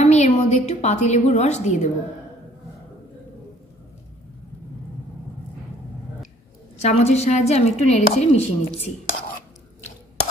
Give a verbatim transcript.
আমি এর মধ্যে একটু পাতিলেবুর রস দিয়ে দেব। চামচের সাহায্যে আমি একটু নেড়েচেড়ে মিশিয়ে নিচ্ছি।